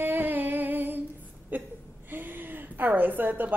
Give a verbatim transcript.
All right, so at the